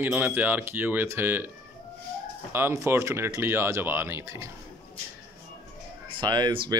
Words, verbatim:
इन्होंने तैयार किए हुए थे, अनफॉर्चुनेटली आज हवा नहीं थी। साइज़ में